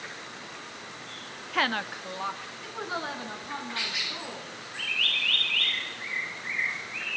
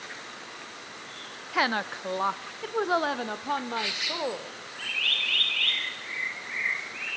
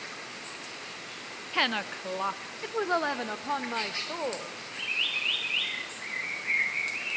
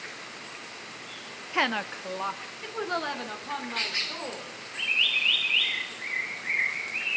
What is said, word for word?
Ten o'clock. It was eleven upon my soul.